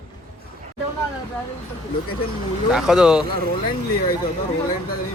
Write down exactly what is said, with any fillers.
Location दाखवतो. Roland लिहायचं होतं. रोलँडचा